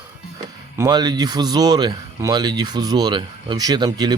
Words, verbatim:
Мали диффузоры, мали диффузоры. Вообще там теле